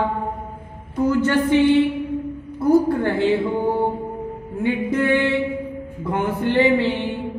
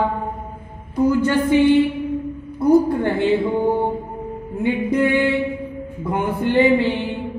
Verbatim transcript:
कुजसी कूक रहे हो, निड्ढे घोंसले में